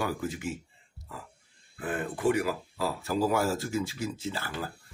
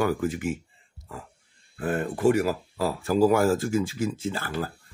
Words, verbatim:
会开一支哦，呃，有可能哦，哦，成功发现最近最近真红啊。